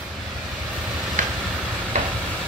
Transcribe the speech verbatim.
(no speech)